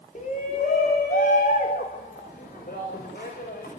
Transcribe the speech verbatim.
(no speech)